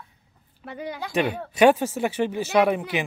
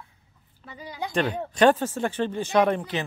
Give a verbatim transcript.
بعدين انتبه، خليني افسر لك شوي بالاشاره يمكن